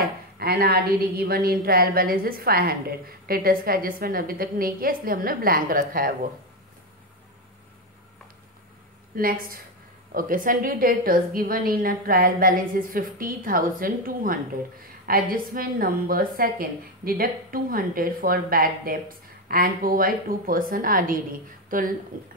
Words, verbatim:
And RDD given in trial balance is five hundred. Debtors का adjustment अभी तक नहीं किया इसलिए हमने ब्लैंक रखा है वो। Next, okay, sundry debtors given in a trial balance is fifty thousand two hundred. Adjustment number second, deduct two hundred for bad debts and provide two percent R D D। तो